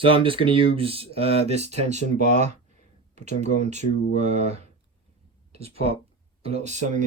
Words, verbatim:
So I'm just going to use uh, this tension bar, but I'm going to uh, just pop a little summing